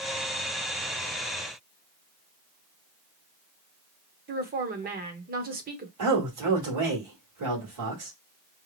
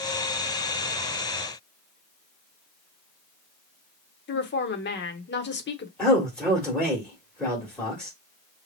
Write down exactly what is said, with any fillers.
To reform a man, not to speak of... Oh, throw it away, growled the fox.